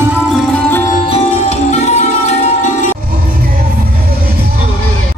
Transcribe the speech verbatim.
(no speech)